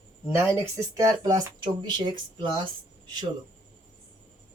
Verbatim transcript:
Nine x square plus চব্বিশ x plus ষোলো।